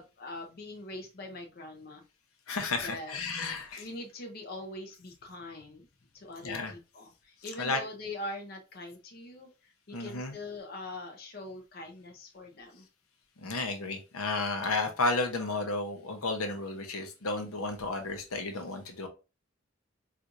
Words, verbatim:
uh, being raised by my grandma that we need to be always be kind to other Yeah. people, I even like. though they are not kind to you. You can Mm-hmm. still uh, show kindness for them. I agree. Uh, I follow the motto, a golden rule, which is don't do unto others that you don't want to do